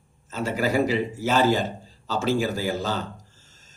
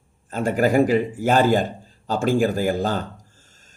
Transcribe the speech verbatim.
அந்த கிரகங்கள் யார் யார் அப்படிங்கிறதையெல்லாம்